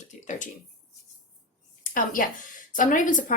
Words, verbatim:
thirteen. Um, yeah, so I'm not even surprised